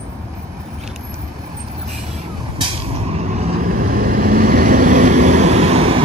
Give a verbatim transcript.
(no speech)